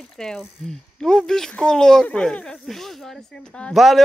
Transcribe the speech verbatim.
Céu. O bicho ficou louco, velho. Duas horas sentado. Valeu.